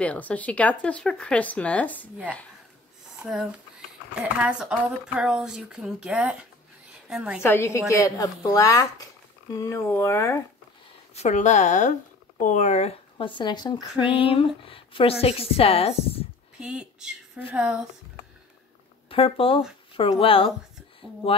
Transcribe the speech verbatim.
bill. So she got this for Christmas. Yeah. So it has all the pearls you can get. And like so you could get a black Noor for love, or what's the next one? Cream for, for success. success. Peach for health. Purple for wealth. wealth.